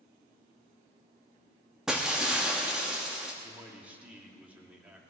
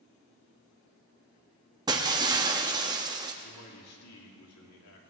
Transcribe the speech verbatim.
The mighty steed was in the act